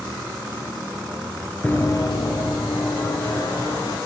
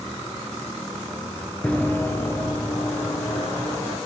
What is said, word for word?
(no speech)